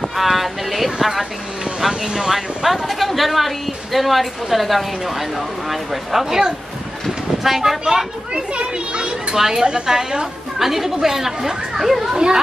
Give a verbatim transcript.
uh, na late ang ating, ang inyong anniversary. Ah, talagang January, January po talaga ang inyong ano, ang anniversary. Okay. Sign ka po? Quiet na tayo. Andito po ba yung anak niyo? Ayun.